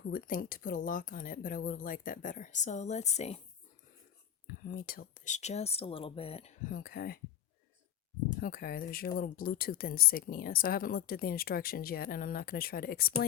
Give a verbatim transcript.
who would think to put a lock on it, but I would have liked that better. So let's see. Let me tilt this just a little bit. Okay. Okay, there's your little Bluetooth insignia. So I haven't looked at the instructions yet, and I'm not going to try to explain